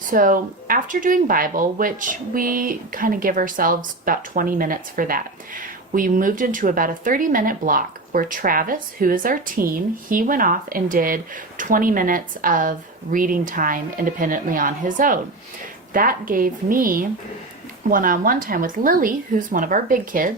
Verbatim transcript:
So after doing Bible, which we kind of give ourselves about twenty minutes for that, we moved into about a thirty minute block where Travis, who is our teen, he went off and did twenty minutes of reading time independently on his own. That gave me one-on-one time with Lily, who's one of our big kids,